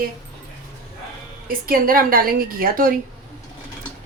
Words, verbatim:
इसके अंदर हम डालेंगे घिया तोरी